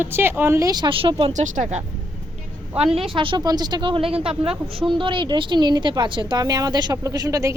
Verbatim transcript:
হচ্ছে অনলি সাতশো পঞ্চাশ টাকা। অনলি সাতশো পঞ্চাশ টাকা হলে কিন্তু আপনারা খুব সুন্দর এই ড্রেসটি নিয়ে নিতে পারছেন। তো আমি আমাদের সব লোকেশনটা দেখি।